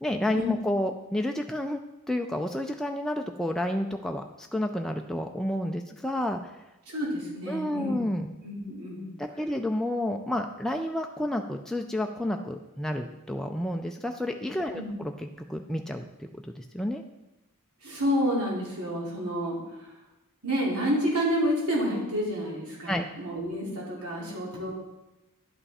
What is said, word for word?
ね、ライン もうん。こう寝る時間というか、遅い時間になるとこう ライン とかは少なくなるとは思うんですがそうですうね。うん。ーん。うんうん。だけれども、ま、ライン は来なく、通知は来なくなるとは思うんですが、それ以外のところうん。結局見ちゃうっていうことですよね？そうなんですよ。その、ね、何時間でもいつでもやってるじゃないですか。はい。もうインスタとかショートど